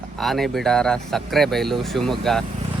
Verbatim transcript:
ಆನೆಬಿಡಾರ, ಸಕ್ಕರೆ ಬೈಲು, ಶಿವಮೊಗ್ಗ